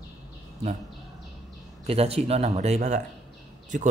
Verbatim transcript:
Nào, cái giá trị nó nằm ở đây bác ạ. Chứ còn